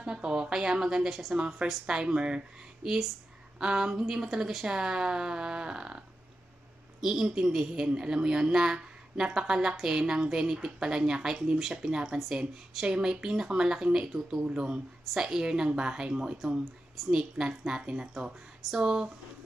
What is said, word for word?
na to, kaya maganda siya sa mga first timer, is um, hindi mo talaga siya iintindihin. Alam mo yon na napakalaki ng benefit pala niya kahit hindi mo siya pinapansin. Siya yung may pinakamalaking na itutulong sa air ng bahay mo, itong snake plant natin na to. So,